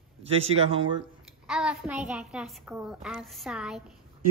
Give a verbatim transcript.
J C got homework? I left my jacket at school outside.